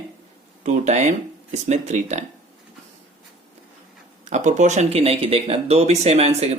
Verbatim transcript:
To time, इसमें three time. अब proportion की नहीं की देखना, दो भी सेम आंसर